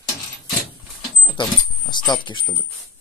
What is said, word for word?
Ну, там остатки, чтобы